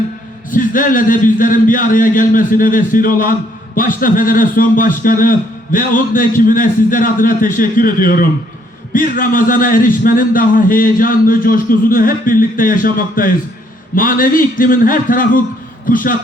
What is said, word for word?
sizlerle de bizlerin bir araya gelmesine vesile olan başta federasyon başkanı ve onun ekibine sizler adına teşekkür ediyorum. Bir Ramazan'a erişmenin daha heyecanlı, coşkusunu hep birlikte yaşamaktayız. Manevi iklimin her tarafı kuşat